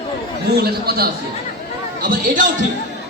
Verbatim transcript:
মূল একটা কথা আছে, আবার এটাও ঠিক